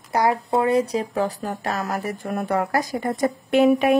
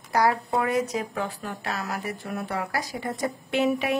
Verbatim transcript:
তারপরে যে প্রশ্নটা আমাদের জন্য দরকার সেটা হচ্ছে পেন্টাইন